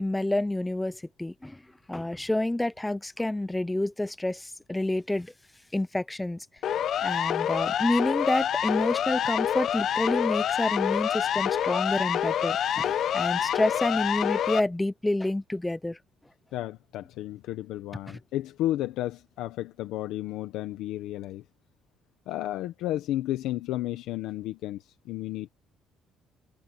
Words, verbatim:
Mellon University, uh, showing that hugs can reduce the stress related infections, and uh, meaning that emotional comfort literally makes our immune system stronger and better, and stress and immunity are deeply linked together. Yeah, that's an incredible one. It's true that stress affects the body more than we realize. Uh, stress increases inflammation and weakens immunity,